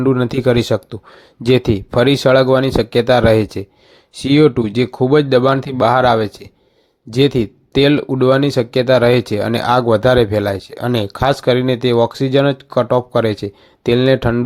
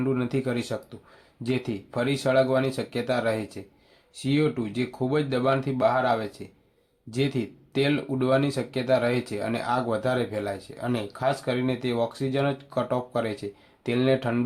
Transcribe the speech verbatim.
ઠંડુ નથી કરી શકતું, જેથી ફરી સળગવાની શક્યતા રહે છે। સી ઓ ટુ જે ખૂબ જ દબાણથી બહાર આવે છે, જેથી તેલ ઉડવાની શક્યતા રહે છે અને આગ વધારે ફેલાય છે અને ખાસ કરીને તે ઓક્સિજન જ કટ ઓફ કરે છે, તેલને ઠંડુ